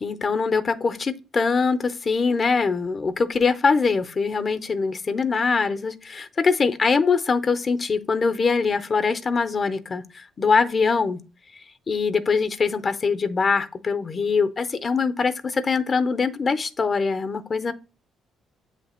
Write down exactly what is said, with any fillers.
Então não deu para curtir tanto assim, né, o que eu queria fazer, eu fui realmente nos seminários, só que assim, a emoção que eu senti quando eu vi ali a floresta amazônica do avião, e depois a gente fez um passeio de barco pelo rio, assim, é uma parece que você está entrando dentro da história, é uma coisa